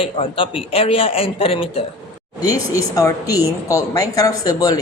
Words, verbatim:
on topic area and perimeter. This is our team called Minecraft Sebole.